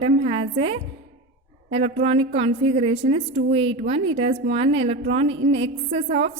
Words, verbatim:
atom has a electronic configuration is two eighty-one. It has one electron in excess of